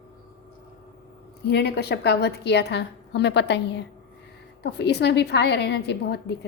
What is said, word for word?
हिरण्यकश्यप का वध किया था, हमें पता ही है। तो इसमें भी फायर एनर्जी बहुत दिख